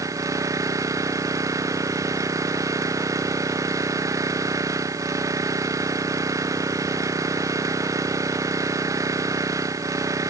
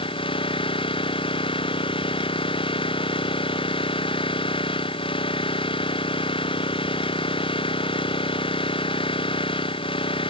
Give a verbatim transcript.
(no speech)